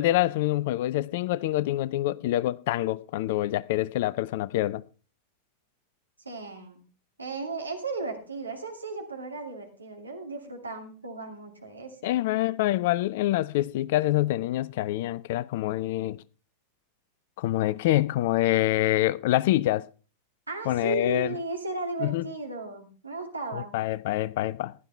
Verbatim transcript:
Literal, es el mismo juego. Dices tingo, tingo, tingo, tingo y luego tango cuando ya quieres que la persona pierda. Sí. Eh, ese es divertido, es sencillo, pero era divertido. Yo disfrutaba jugar mucho de ese. Eh, epa, igual en las fiesticas esas de niños que habían, que era como de... ¿Como de qué? Como de las sillas. Ah, sí, Poner... ese era Ujú. divertido. Me gustaba. Epa, epa, epa, epa.